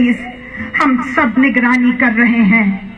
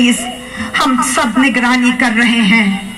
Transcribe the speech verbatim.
हम सब निगरानी कर रहे हैं।